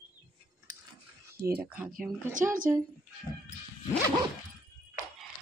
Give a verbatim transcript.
ये रखा गया उनका चार्जर।